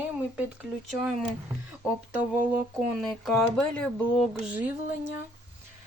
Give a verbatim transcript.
Ми підключаємо оптоволоконний кабель, блок живлення